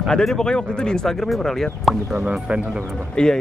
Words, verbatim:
Ada deh pokoknya waktu itu di Instagram ya pernah lihat. Yang di Prambanan Fans atau berapa? Iya.